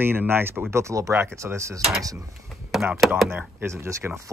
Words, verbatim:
clean and nice, but we built a little bracket, so this is nice and mounted on there. Isn't just gonna